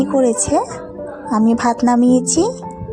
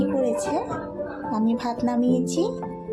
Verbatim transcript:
করেছে। আমি ভাত নামিয়েছি।